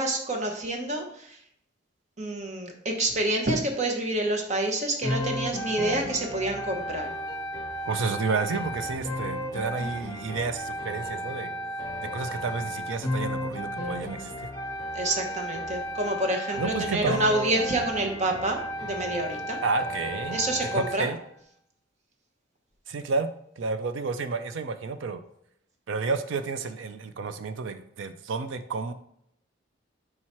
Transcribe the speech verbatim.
vas conociendo mmm, experiencias que puedes vivir en los países que no tenías ni idea que se podían comprar. Pues eso te iba a decir, porque sí, este, te dan ahí ideas y sugerencias, ¿no? De, de cosas que tal vez ni siquiera se te hayan ocurrido que podían existir. Exactamente, como por ejemplo no, pues tener una audiencia con el Papa de media horita. Ah, ok. Eso se compra. Okay. Sí, claro, claro, lo digo, eso, eso imagino, pero, pero digamos tú ya tienes el, el, el conocimiento de, de dónde, cómo